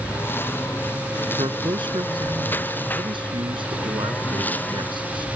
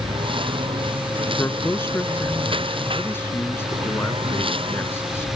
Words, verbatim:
For closer examination, notice these dilapidated nests.